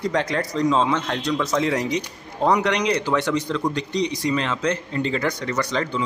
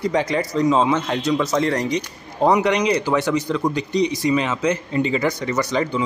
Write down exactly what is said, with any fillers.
की बैकलाइट्स वही normal hydrogen bulb वाली रहेंगी। ऑन करेंगे तो भाई सब इस तरह को दिखती है। इसी में यहाँ पे इंडिकेटर्स, रिवर्स लाइट दोनों